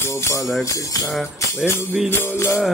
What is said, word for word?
Gopala Krishna Venu Bilola